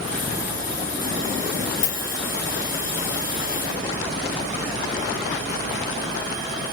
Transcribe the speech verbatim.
(no speech)